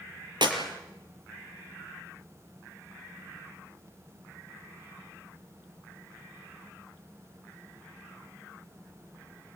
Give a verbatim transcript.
(no speech)